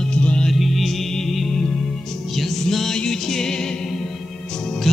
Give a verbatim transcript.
творил, я знаю те,